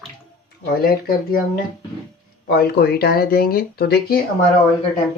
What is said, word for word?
Oil add कर दिया हमने। ऑयल को हीट आने देंगे। तो देखिए हमारा ऑयल का टेम्परेचर